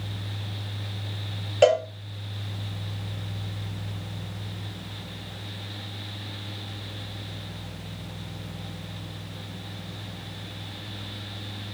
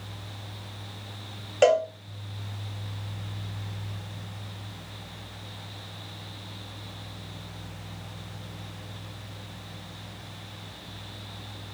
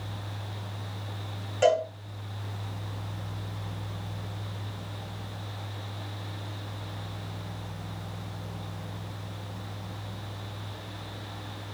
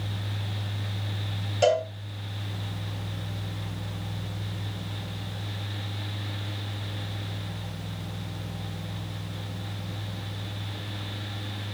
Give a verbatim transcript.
(no speech)